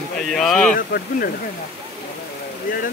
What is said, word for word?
అయ్యో పట్టుకున్నాడు.